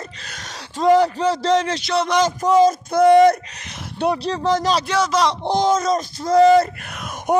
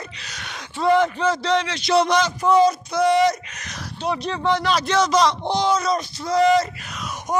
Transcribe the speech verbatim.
För att det vi som är fort för, då ger man att det var orost för.